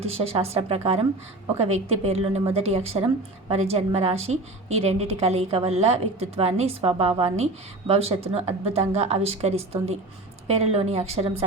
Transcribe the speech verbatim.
జ్యోతిష శాస్త్ర ప్రకారం ఒక వ్యక్తి పేరులోని మొదటి అక్షరం, వారి జన్మరాశి, ఈ రెండిటి కలయిక వల్ల వ్యక్తిత్వాన్ని, స్వభావాన్ని, భవిష్యత్తును అద్భుతంగా ఆవిష్కరిస్తుంది. పేరులోని అక్షరం